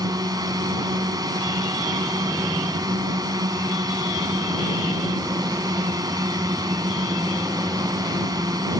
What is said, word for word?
(no speech)